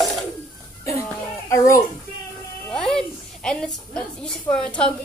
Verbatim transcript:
uh, a rope. What? And it's uh, used for a tug.